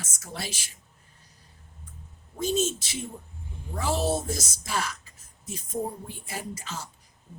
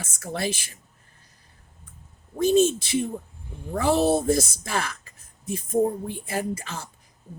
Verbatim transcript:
escalation. We need to roll this back before we end up